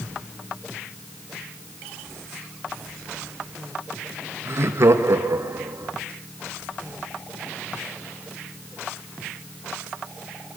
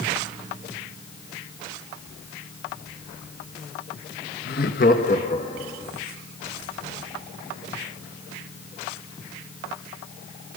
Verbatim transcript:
(no speech)